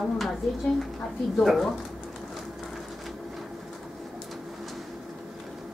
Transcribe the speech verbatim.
unu la zece ar fi două. Da.